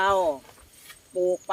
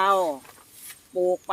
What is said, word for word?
ปลูก